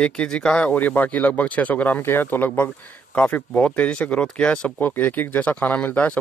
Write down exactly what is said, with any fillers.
एक केजी का है और ये बाकी लगभग छह सौ ग्राम के हैं। तो लगभग काफी बहुत तेजी से ग्रोथ किया है। सबको एक एक जैसा खाना मिलता है।